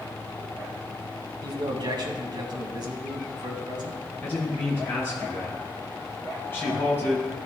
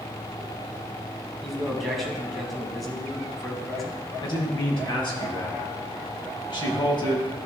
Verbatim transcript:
There's no objection to gentle visibly for the present? I didn't mean to ask you that. She halted,